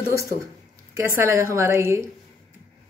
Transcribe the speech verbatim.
दोस्तों कैसा लगा हमारा ये